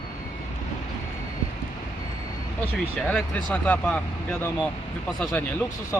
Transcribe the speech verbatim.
Oczywiście elektryczna klapa, wiadomo, wyposażenie luksusowe.